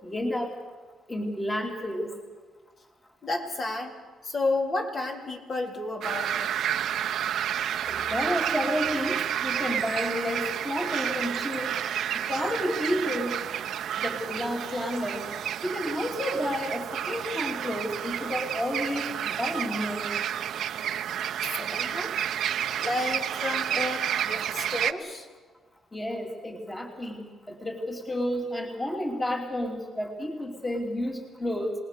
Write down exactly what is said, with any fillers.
end up in landfills. That's sad. So, what can people do about it? There are several things you can buy like clothing and shoes, quality people that last longer. You can also buy a second-hand clothes instead of always buying new. Second-hand? Like from a thrift stores? Yes, exactly. The thrift stores and online platforms where people sell used clothes